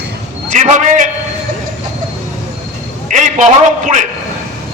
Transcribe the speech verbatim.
যেভাবে এই বহরমপুরে